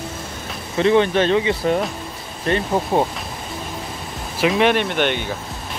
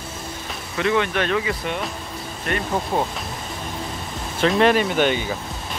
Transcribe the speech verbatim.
그리고 이제 여기서 제인 포크 정면입니다. 여기가